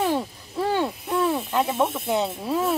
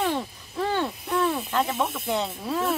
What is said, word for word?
Ừ, ừ, ừ, hai trăm bốn mươi ngàn. Ừ.